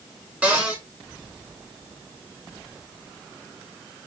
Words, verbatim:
(no speech)